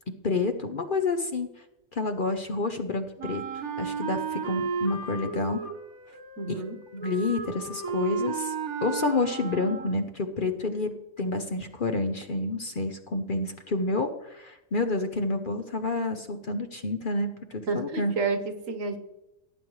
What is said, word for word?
e preto, uma coisa assim, que ela goste, roxo, branco e preto. Acho que dá, fica um- uma cor legal. E Uhum. com glitter, essas coisas. Ou só roxo e branco, né? Porque o preto ele tem bastante corante aí, não sei se compensa. Porque o meu, meu Deus, aquele meu bolo tava soltando tinta, né? Por tudo que é lugar. Pior que sim,